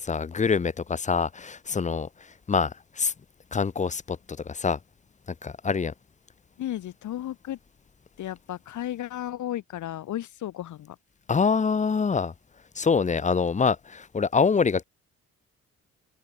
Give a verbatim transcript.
さ、グルメとかさ、その、まあ、す観光スポットとかさ、なんかあるやん。イメージ東北ってやっぱ海岸多いから美味しそうご飯が。ああ、そうね。あの、まあ、俺、青森が